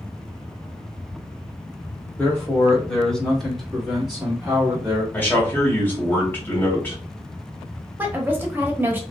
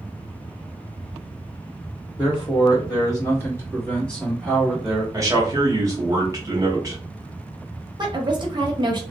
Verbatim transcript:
Therefore, there is nothing to prevent some power there. I shall here use the word to denote. What aristocratic notion?